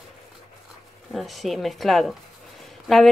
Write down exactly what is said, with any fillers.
así mezclado. La verdad